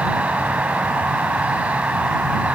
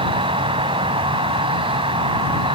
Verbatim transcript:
(no speech)